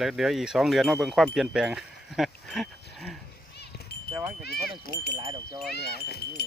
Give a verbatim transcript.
แล้วเดี๋ยวอีกสองเดือนมาเบิ่งความเปลี่ยนแปลงแต่ว่าก็สิบ่ได้สูงเป็นหลายดอกเจ้าเนื้อก็สิมี